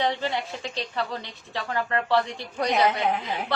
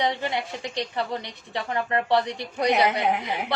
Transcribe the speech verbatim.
আসবেন, একসাথে কেক খাবো নেক্সট যখন আপনারা পজিটিভ হয়ে যাবেন।